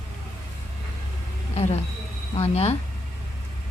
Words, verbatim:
Era, Ania?